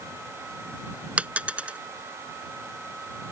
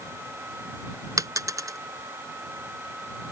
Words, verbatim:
(no speech)